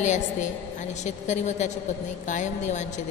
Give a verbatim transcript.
असते आणि शेतकरी व त्याची पत्नी कायम देवांचे